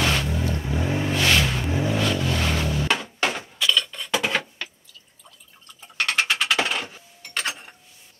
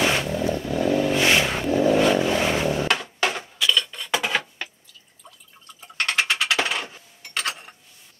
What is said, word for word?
(no speech)